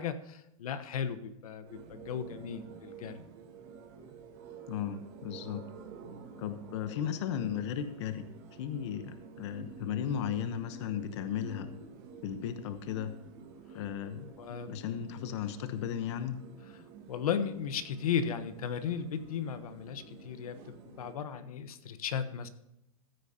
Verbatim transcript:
لأ حلو، بيبقى بيبقى الجو جميل للجري. آه، بالضبط. طب في مثلًا غير الجري، في آآ تمارين معيّنة مثلًا بتعملها في البيت أو كده آآ و عشان تحافظ على نشاطك البدني يعني؟ والله م مش كتير، يعني تمارين البيت دي ما باعملهاش كتير، هي بتبقى عبارة عن إيه، استريتشات مثلًا.